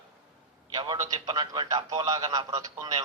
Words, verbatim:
ఎవడు తిప్పనటువంటి అపోలాగా నా బ్రతుకుందేమో